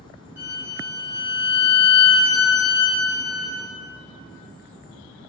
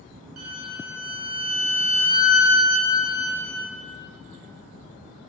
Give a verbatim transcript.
(no speech)